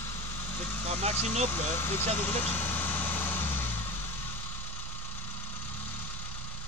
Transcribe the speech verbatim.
Bei Maxi Noble, ich sage, du